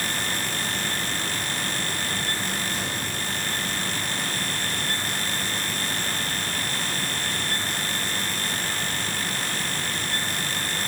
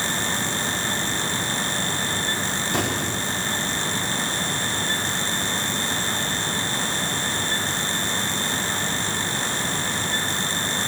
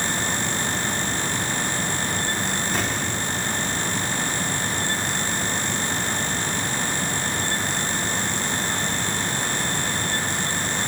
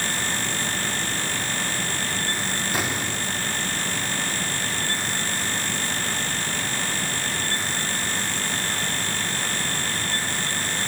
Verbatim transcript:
(no speech)